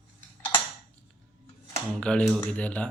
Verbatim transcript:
ಗಾಳಿ ಹೋಗಿದೆ ಎಲ್ಲ.